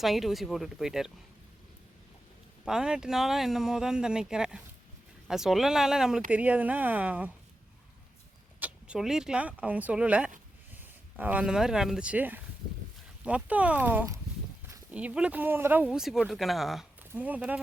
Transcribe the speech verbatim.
வாங்கிட்டு ஊசி போட்டுட்டு போயிட்டார். பதினெட்டு நாளாக என்னமோ தான் நினைக்கிறேன். அது சொல்லலாம்ல, நம்மளுக்கு தெரியாதுன்னா சொல்லியிருக்கலாம், அவங்க சொல்லலை. அந்த மாதிரி நடந்துச்சு. மொத்தம் இவளுக்கு மூணு தடவை ஊசி போட்டிருக்கேனா, மூணு தடவை